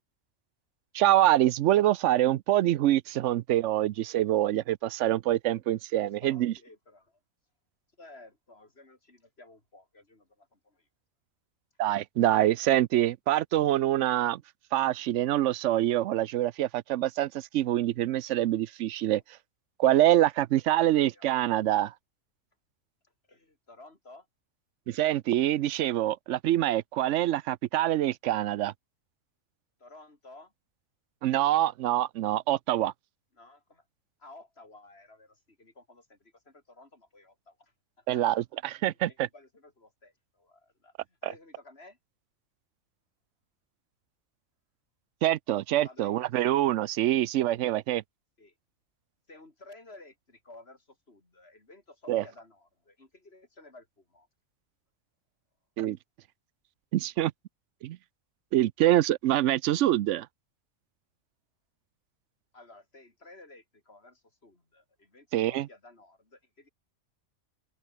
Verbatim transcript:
Ciao Aris, volevo fare un po' di quiz con te oggi, se hai voglia, per passare un po' di tempo insieme. Che No, dici? c'entra. Certo, così almeno ci divertiamo un po', che oggi è una giornata un po' noiosa. Dai, dai, senti, parto con una facile, non lo so, io con la geografia faccio abbastanza schifo, quindi per me sarebbe difficile. Qual è la capitale del Vediamo. Canada? Toronto? Mi senti? Dicevo, la prima è qual è la capitale del Canada? Toronto? No, no, no, Ottawa. No? Come? Ah, Ottawa era, vero? Sì, che mi confondo sempre. Dico sempre Toronto, ma poi Ottawa. È l'altra. Mi sbaglio sempre sullo stesso, guarda. Adesso mi tocca a me? Certo, Vado certo, una io? per uno, sì, sì, vai te, vai te. Sì. Se un treno elettrico va verso sud e il vento Sì. soffia da nord, in che direzione va il fumo? Il, il treno s- va verso sud. Allora, se il treno elettrico va verso sud e il vento Sì. soffia da nord, in che direzione?